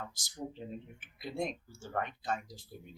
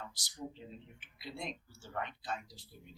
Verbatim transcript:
Now, spoken, you have to connect with the right kind of community.